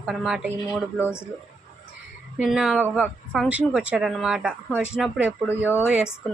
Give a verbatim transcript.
అనమాట ఈ మూడు బ్లౌజులు. నిన్న ఒక ఫంక్షన్కి వచ్చారనమాట, వచ్చినప్పుడు ఎప్పుడో వేసుకున్నాను.